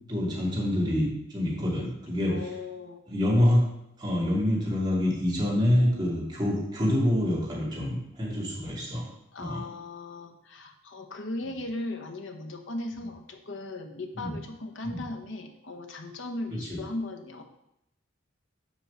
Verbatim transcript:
또 장점들이 좀 있거든. 그게 영어 학 어, 영유 들어가기 이전에 그 교, 교두보 역할을 좀 해줄 수가 있어. 어, 아. 어 그 얘기를 아니면 먼저 꺼내서 쪼끔 밑밥을 음, 쪼끔 깐 음. 다음에 어 장점을 그렇지. 위주로 한번 여